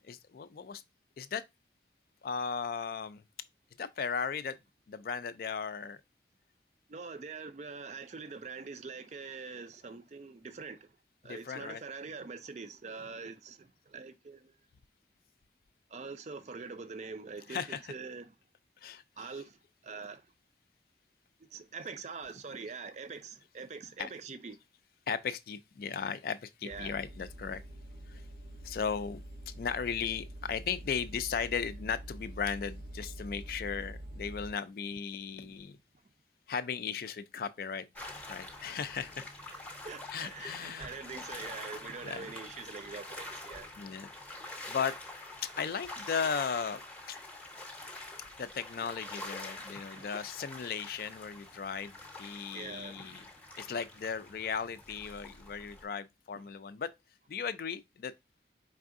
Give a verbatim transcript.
Is what, what was is that um is that Ferrari, that the brand that they are? No, they are uh, actually the brand is like a something different. Uh, it's Different, not a right? Ferrari or Mercedes. Uh, it's like uh, also forget about the name. I think it's a Alf. Uh, it's Apex. Ah, sorry. Yeah, Apex. Apex. Apex G P. Apex G, yeah, Apex G P, Yeah. right? That's correct. So not really. I think they decided not to be branded just to make sure they will not be having issues with copyright, right? I don't think so. Yeah, we don't have any issues like evaporates. Yeah. Yeah. But I like the the technology there. You know, the simulation where you drive Yeah. the. It's like the reality where, where you drive Formula One. But do you agree that